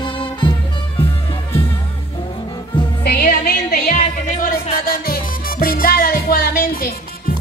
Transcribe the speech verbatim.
Seguidamente ya tenemos donde brindar adecuadamente.